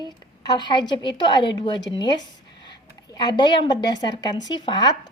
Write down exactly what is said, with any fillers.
Al-hajab itu ada dua jenis, ada yang berdasarkan sifat,